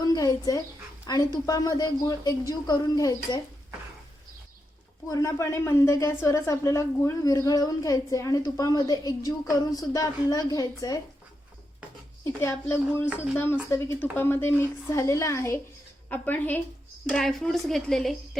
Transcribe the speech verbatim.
घ्यायचे आणि तुपामध्ये गूळ एकजीव करून घ्यायचे। पूर्णपणे मंद गॅसवरच आपल्याला गूळ विरघळवून घ्यायचे आणि तुपामध्ये एकजीव करून सुद्धा आपल्याला घ्यायचं आहे। इथे आपलं गूळ सुद्धा मस्तपैकी तुपामध्ये मिक्स झालेला आहे। आपण हे ड्रायफ्रुट्स घेतलेले